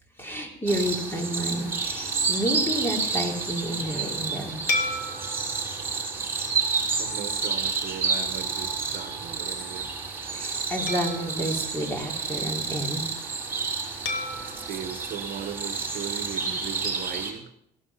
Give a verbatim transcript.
You read my mind. Maybe not typing in here and there. As long as there's food after I'm in. So moral of the story, we increase the vibe.